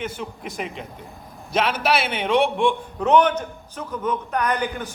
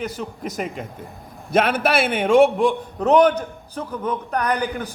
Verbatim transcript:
सुख किसे कहते हैं जानता ही नहीं। रोग रोज सुख भोगता है लेकिन